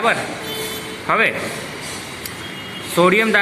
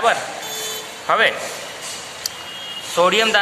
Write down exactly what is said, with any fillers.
બરાબર. હવે સોડિયમ